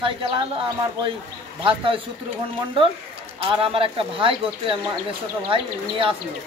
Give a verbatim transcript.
Cycle আনলো আমার ওই ভাস্তা ওই শত্রুঘ্ন মণ্ডল আর আমার একটা ভাই করতে ছোটো ভাই নিয়ে আসলো।